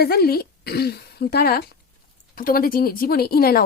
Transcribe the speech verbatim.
presently তারা তোমাদের জীবনে ইন অ্যান্ড আউট